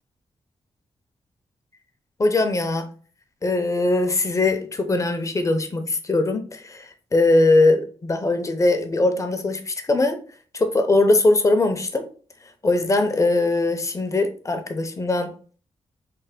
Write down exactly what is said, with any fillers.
Hocam ya e, size çok önemli bir şey danışmak istiyorum. E, Daha önce de bir ortamda çalışmıştık ama çok fa- orada soru soramamıştım. O yüzden e, şimdi arkadaşımdan